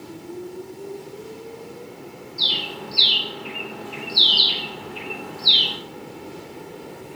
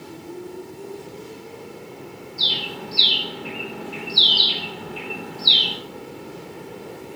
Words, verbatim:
(no speech)